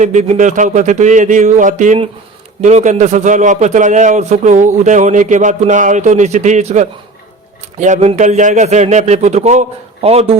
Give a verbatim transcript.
दिक निर्देश उपस्थित हुई। यदि वह तीन दिनों के अंदर ससुराल वापस चला जाए और शुक्र उदय होने के बाद पुनः आए तो निश्चित ही इसका यह मिल जाएगा। शहर ने अपने पुत्र को और